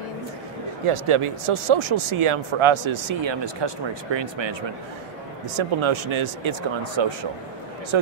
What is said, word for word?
Yes, Debbie. So social C M for us is C E M is customer experience management. The simple notion is it's gone social.